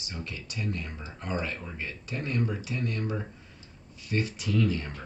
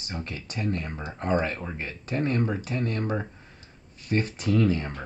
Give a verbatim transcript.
Okay, ten amber. All right, we're good. ten amber, ten amber, fifteen amber.